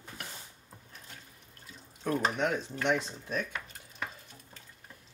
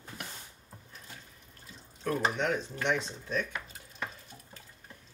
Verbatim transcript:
Ooh, and that is nice and thick.